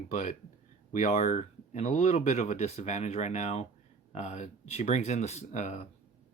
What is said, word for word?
but we are in a little bit of a disadvantage right now. Uh, she brings in this uh,